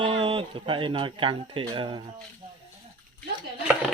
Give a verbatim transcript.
Chụp lại nó căng thì